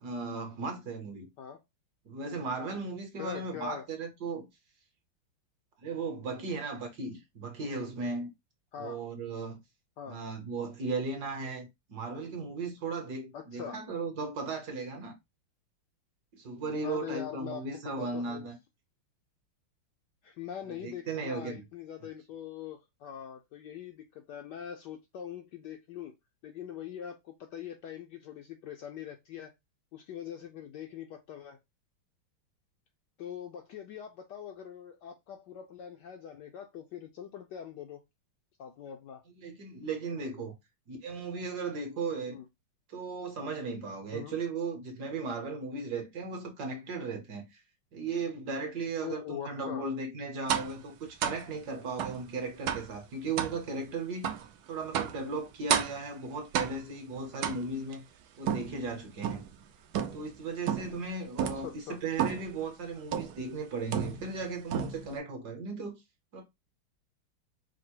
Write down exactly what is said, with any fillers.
अ, मस्त है मूवी। हाँ। वैसे मार्वल मूवीज के बारे क्या में क्या? बात करें तो, अरे वो बकी है ना, बकी, बकी है उसमें। हाँ। और हाँ। अ, वो येलेना है। मार्वल की मूवीज थोड़ा देख अच्छा। देखा करो तो पता चलेगा ना, सुपर हीरो अरे टाइप यार, का मैं आपको मूवीज सब बताता हूँ, बनाता है। मैं नहीं देखते देखता नहीं ना हो क्या? इतनी ज्यादा इनको। हाँ, तो यही दिक्कत है, मैं सोचता हूँ कि देख लूं, लेकिन वही है, आपको पता ही है, टाइम की थोड़ी सी परेशानी रहती है, उसकी वजह से फिर देख नहीं पाता मैं। तो बाकी अभी आप बताओ, अगर आपका पूरा प्लान है जाने का तो फिर चल पड़ते हैं हम दोनों साथ में अपना। लेकिन लेकिन देखो, ये मूवी अगर देखोगे हम्म। तो समझ नहीं पाओगे। हम्म। एक्चुअली वो जितने भी मार्वल मूवीज रहते हैं वो सब कनेक्टेड रहते हैं। ये डायरेक्टली अगर ओहो, तुम अच्छा। थंडरबोल्ट देखने जाओगे तो कुछ कनेक्ट नहीं कर पाओगे उन कैरेक्टर के साथ, क्योंकि उनका कैरेक्टर भी थोड़ा मतलब डेवलप किया गया है बहुत पहले से ही, बहुत सारी मूवीज में वो देखे जा चुके हैं। तो इस वजह से तुम्हें अच्छा। अ, इससे अच्छा। पहले भी बहुत सारे मूवीज देखने पड़ेंगे, फिर जाके तुम उनसे कनेक्ट हो पाएगे, नहीं तो